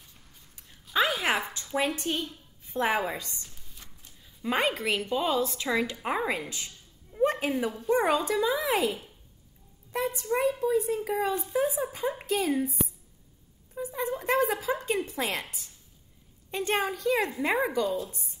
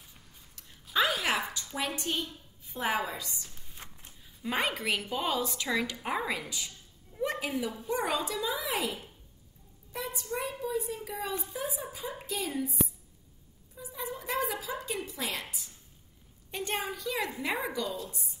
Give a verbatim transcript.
I have twenty flowers. My green balls turned orange. What in the world am I? That's right, boys and girls. Those are pumpkins. That was a pumpkin plant. And down here, marigolds.